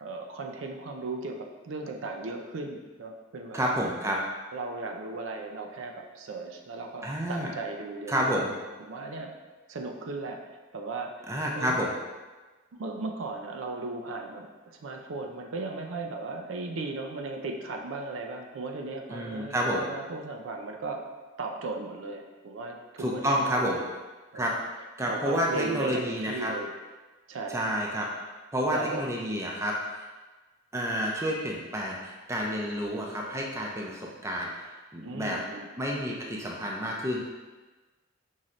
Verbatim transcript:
เอ่อคอนเทนต์ความรู้เกี่ยวกับเรื่องต่างๆเยอะขึ้นเนาะเป็นแบคบรับผมครับเราอยากรู้อะไรเราแค่แบบเซิร์ชแล้วเราก็อาตั้งใจดูเลยครับผมผมว่าเนี่ยสนุกขึ้นแหละแบบว่าอาคเมื่อรับผมเมื่อเมื่อก่อนอะเราดูผ่านแบบสมาร์ตโฟนมันก็ยังไม่ค่อยแบบว่าเฮ้ยดีเนาะมันยังติดขัดบ้างอะไรบ้างผมว่าเดี๋ยวนี้พอืมอเออครับผมใช้สมาร์ตโฟนต่างๆมันก็ตอบโจทย์หมดเลยผมว่าทุกถูกต้องปัญหาครับผมครับครับเราเพราะว่าเทคโนโลเข้าถึงได้เต็มยีนะครับ ที่เลยใช่ใช่ครับเพราะว่าเทคโนโลยีอะครับอ่าช่วยเปลี่ยนแปลงการเรียนรู้อะครับให้กลายเป็นประสบการณ์อืแบบมไม่มีปฏิสัมพันธ์มากขึ้น